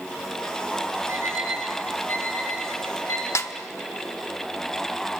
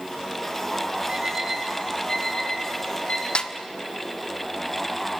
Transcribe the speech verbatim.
(no speech)